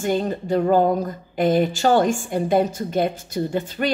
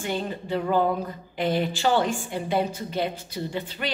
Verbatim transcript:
the wrong uh, choice and then to get to the thrill